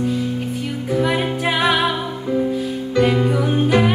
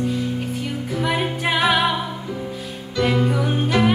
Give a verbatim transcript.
If you cut it down, then you'll never